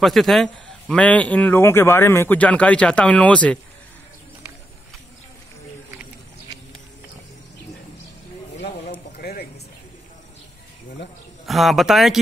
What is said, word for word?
उपस्थित हैं। मैं इन लोगों के बारे में कुछ जानकारी चाहता हूं इन लोगों से। हाँ, बताएं कि